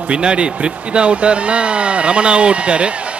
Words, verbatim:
பின்னாடி பிருத்வி தான் விட்டாருன்னா ரமணாவும் விட்டுட்டாரு.